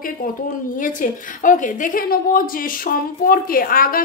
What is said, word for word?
কত নিয়েছে। ওকে, দেখে নেবো যে সম্পর্কে আগামী